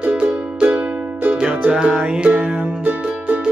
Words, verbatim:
You're dying.